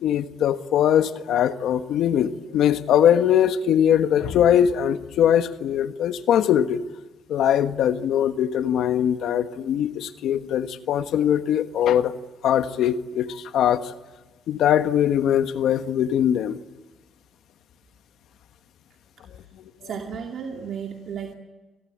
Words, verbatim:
is the first act of living. Means awareness creates the choice and choice creates the responsibility. Life does not determine that we escape the responsibility or hardship. It asks that we remain safe within them. Survival made like